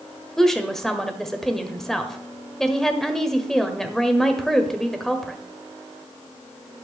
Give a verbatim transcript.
Lucian was somewhat of this opinion himself, yet he had an uneasy feeling that Vrain might prove to be the culprit.